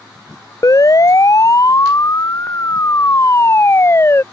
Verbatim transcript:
(no speech)